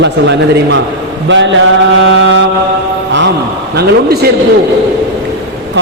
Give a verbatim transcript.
அல்லாஹ் சொல்ல என்ன தெரியுமா? பலா, ஆம் நாங்கள் ஒன்று சேர்ப்போம்.